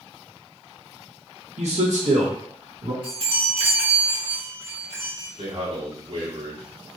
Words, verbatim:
He stood still. They had a waver.